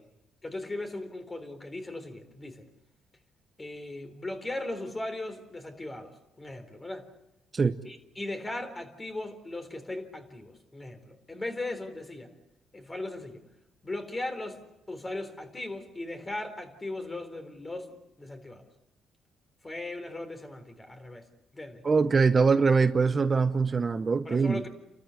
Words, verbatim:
que tú escribes un, un código que dice lo siguiente, dice, eh, bloquear los usuarios desactivados, un ejemplo, ¿verdad? Sí. Y, y dejar activos los que estén activos, un ejemplo. En vez de eso, decía, eh, fue algo sencillo, bloquear los usuarios activos y dejar activos los, de, los desactivados. Fue un error de semántica, al revés, ¿entiendes? Ok, estaba al revés, por eso estaba funcionando. Okay. Por eso lo que,